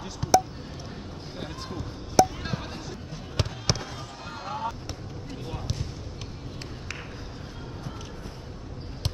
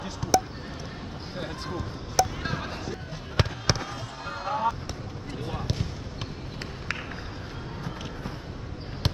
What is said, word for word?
Desculpa. É, desculpa. Boa.